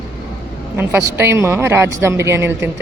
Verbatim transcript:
ನಾನು first time Raj ದಮ್ ಬಿರಿಯಾನಿಲಿ ತಿಂತೀನಿ.